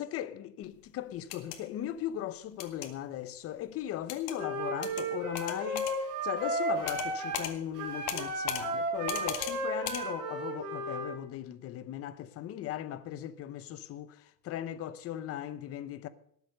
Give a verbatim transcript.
che ti capisco, perché il mio più grosso problema adesso è che io, avendo lavorato oramai, cioè adesso ho lavorato cinque anni in una multinazionale, poi vabbè, cinque anni ero, avevo, vabbè, avevo dei- delle menate familiari, ma per esempio ho messo su tre negozi online di vendita